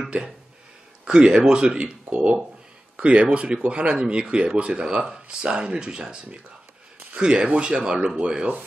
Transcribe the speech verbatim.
때 그 에봇을 입고 그 에봇을 입고 하나님이 그 에봇에다가 사인을 주지 않습니까? 그 에봇이야말로 뭐예요?